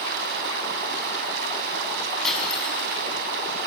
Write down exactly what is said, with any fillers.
(no speech)